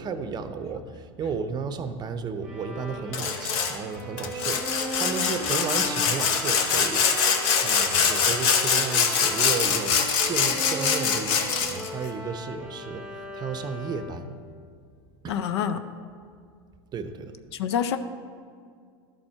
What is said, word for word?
太不一样了。我因为我平常要上班，所以我我一般都很早起，然后很早睡。他们是很晚起很晚睡，所以呃有时候吃个饭，有一个有见见面的一个，还有一个室友是他要上夜班。啊？对的对的。什么叫上？